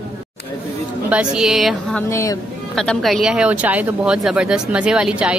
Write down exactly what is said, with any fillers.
बस ये हमने ख़त्म कर लिया है और चाय तो बहुत ज़बरदस्त मज़े वाली चाय